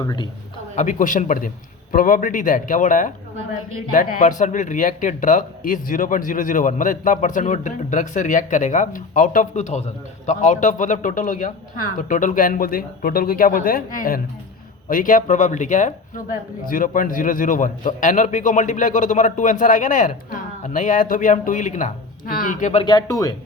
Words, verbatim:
Probability. अभी question पढ़ते हैं। प्रोबेबिलिटी दैट, क्या वर्ड आया, that person will react a drug is zero point zero zero one, मतलब इतना परसेंट वो ड्रग से रिएक्ट करेगा आउट ऑफ टू थाउजेंड। तो आउट ऑफ मतलब टोटल हो गया, हाँ। तो टोटल को एन बोलते हैं, टोटल को क्या बोलते हैं, एन। और ये क्या है, प्रोबेबिलिटी क्या है, zero point zero zero one. तो एन और पी को मल्टीप्लाई करो, तुम्हारा टू आंसर आ गया ना यार, हाँ। नहीं आया तो भी हम टू ही लिखना, क्योंकि के पर क्या है, टू है।